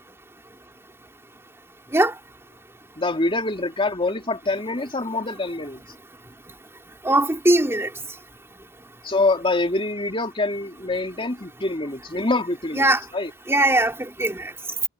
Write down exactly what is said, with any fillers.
Yeah. The video will record only for ten minutes or more than ten minutes. Or fifteen minutes. So the every video can maintain fifteen minutes, minimum fifteen Yeah. minutes, right? Yeah, yeah, fifteen minutes.